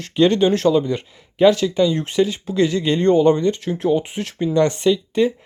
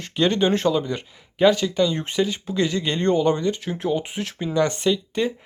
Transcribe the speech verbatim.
geri dönüş alabilir. Gerçekten yükseliş bu gece geliyor olabilir. Çünkü otuz üç binden sekti.